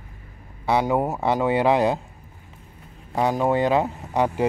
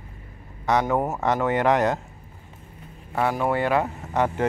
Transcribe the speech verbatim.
Ano, aloe vera ya. Aloe vera ada